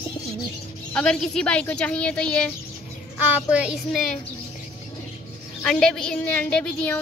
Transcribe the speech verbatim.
अगर किसी भाई को चाहिए तो ये आप इसमें अंडे भी इनने अंडे भी दिए